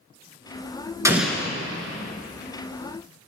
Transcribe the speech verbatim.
(no speech)